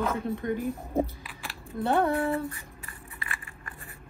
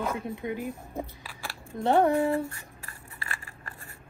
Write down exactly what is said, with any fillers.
Freaking pretty. Love.